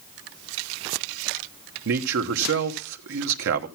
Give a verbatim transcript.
Nature herself is capital.